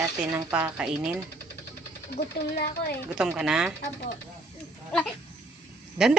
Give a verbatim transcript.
Natin ng pakakainin. Gutom na ako eh. Gutom ka na? Apo. Ganda.